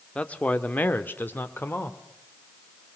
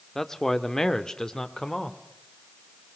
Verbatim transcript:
That's why the marriage does not come off.